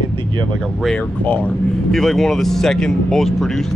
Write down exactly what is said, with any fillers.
can't think you have like a rare car. You have like one of the second most produced